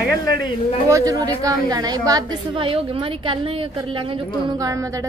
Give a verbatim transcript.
बहुत जरूरी काम जाना है। बात की सफाई होगी हमारी कल ना कर लेंगे जो कून गाड़ में